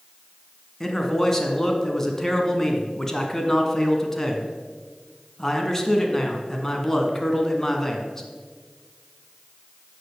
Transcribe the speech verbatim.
In her voice and look there was a terrible meaning which I could not fail to tell you. I understood it now, and my blood curdled in my veins.